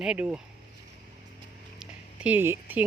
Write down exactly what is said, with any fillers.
ให้ดูที่ที่